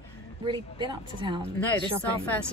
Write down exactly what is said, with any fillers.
really been up to town? No, this shopping. is our first